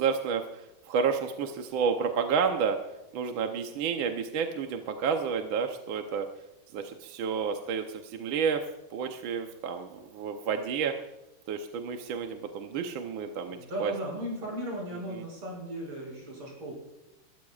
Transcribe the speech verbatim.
государственная в хорошем смысле слова пропаганда, нужно объяснение, объяснять людям, показывать, да, что это, значит, все остается в земле, в почве, в, там, в воде, то есть, что мы всем этим потом дышим, мы там эти да, пластики. Да, да, ну информирование, оно на самом деле еще со школ